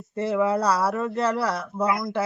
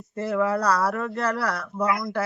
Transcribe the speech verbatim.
ఇస్తే వాళ్ళ ఆరోగ్యాలు బాగుంటాయి.